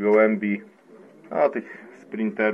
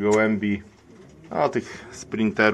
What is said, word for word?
gołębi, a tych sprinterów